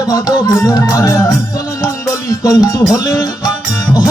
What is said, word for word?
কীর্তন মণ্ডলী কৌতূহলে